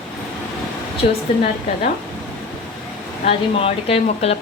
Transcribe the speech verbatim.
చూస్తున్నారు కదా, అది మామిడికాయ ముక్కల